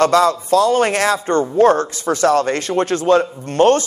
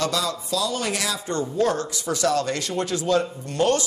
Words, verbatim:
about following after works for salvation, which is what most